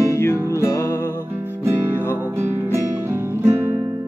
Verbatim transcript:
You love me only.